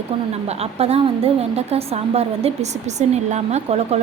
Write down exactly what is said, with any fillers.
இருக்கணும் நம்ம. அப்போ தான் வந்து வெண்டைக்காய் சாம்பார் வந்து பிசு பிசுன்னு இல்லாமல் கொல கொல